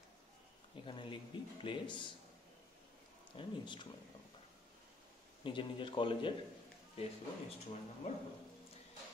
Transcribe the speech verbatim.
এখানে লিখবি place and instrument number, নিজের নিজের কলেজের প্লেস এবং ইনস্ট্রুমেন্ট নাম্বার হবে।